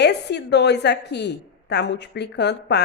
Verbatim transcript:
Esse dois aqui tá multiplicando para